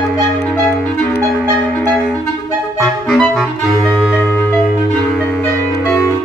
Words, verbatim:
(no speech)